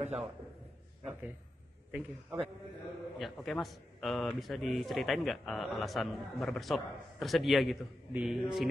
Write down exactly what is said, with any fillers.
Oke, okay. Thank you. Oke, okay. Ya oke okay, Mas, uh, bisa diceritain nggak uh, alasan barbershop tersedia gitu di sini?